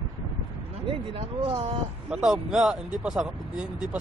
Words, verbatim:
Hindi, hindi nakuha. Mataob nga, hindi pa sa hindi, hindi pa